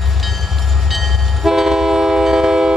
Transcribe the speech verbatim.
(no speech)